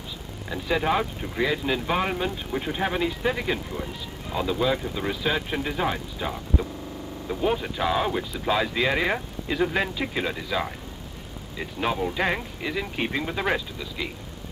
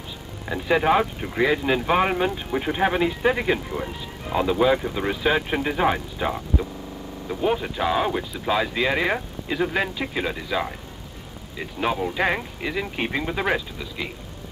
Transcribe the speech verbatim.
and set out to create an environment which would have an aesthetic influence on the work of the research and design staff. The, the water tower, which supplies the area, is of lenticular design. Its novel tank is in keeping with the rest of the scheme.